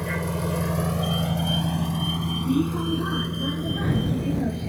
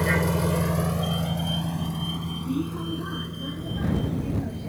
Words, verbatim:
(no speech)